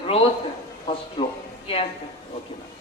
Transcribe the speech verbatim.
Row, sir. First row. Yes, sir. Okay, ma'am.